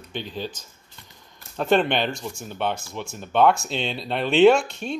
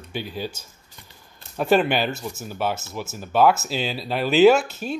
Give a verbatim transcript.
Big hit. Not that it matters what's in the box is what's in the box. And Nylia Keenan.